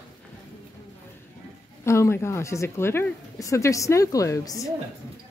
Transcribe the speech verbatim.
Oh my gosh, is it glitter? So they're snow globes. Yeah.